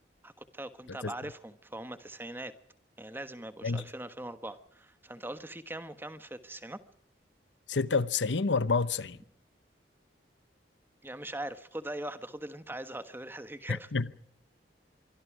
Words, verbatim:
كنت كنت ابقى أساسي. عارفهم، فهم تسعينات يعني لازم ما يبقوش ماشي. ألفين ألفين وأربعة. فانت قلت في كام وكام في التسعينات؟ ستة وتسعين و94. يعني مش عارف، خد اي واحده، خد اللي انت عايزه، اعتبرها الاجابه.